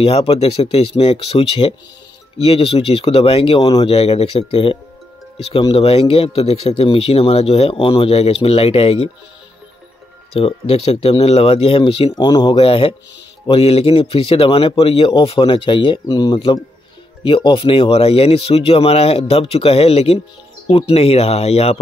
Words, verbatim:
यहाँ पर देख सकते हैं इसमें एक स्विच है, ये जो स्विच इसको दबाएंगे ऑन हो जाएगा। देख सकते हैं इसको हम दबाएंगे तो देख सकते हैं मशीन हमारा जो है ऑन हो जाएगा, इसमें लाइट आएगी। तो देख सकते हैं हमने लगा दिया है, मशीन ऑन हो गया है। और ये लेकिन फिर से दबाने पर ये ऑफ़ होना चाहिए, मतलब ये ऑफ़ नहीं हो रहा है, यानी स्विच जो हमारा है दब चुका है लेकिन उठ नहीं रहा है। यहाँ पर